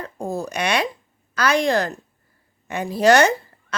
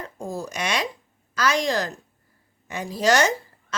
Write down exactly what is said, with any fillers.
O N, iron. And here